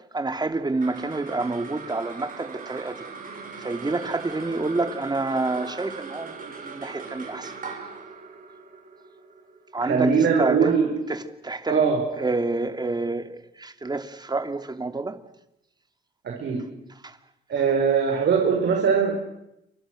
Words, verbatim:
انا حابب ان مكانه يبقى موجود على المكتب بالطريقه دي، فيجي لك حد تاني يقول لك انا شايف ان هو الناحيه التانيه احسن. عندك استعداد تحترم آه. آه آه اختلاف رايه في الموضوع ده؟ اكيد. آه حضرتك قلت مثلا